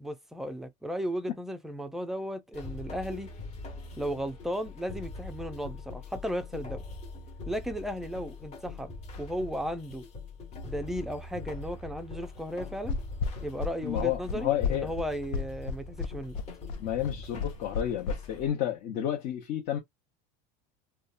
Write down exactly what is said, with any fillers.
بص هقول لك رايي ووجهة نظري في الموضوع دوت ان الاهلي لو غلطان لازم يتسحب منه النقط بصراحه حتى لو يخسر الدوري. لكن الاهلي لو انسحب وهو عنده دليل او حاجه ان هو كان عنده ظروف قهريه فعلا، يبقى رايي ما ووجهة هو ما نظري هو ان هي هو ي... ما يتحسبش منه. ما هي مش ظروف قهريه بس، انت دلوقتي في تم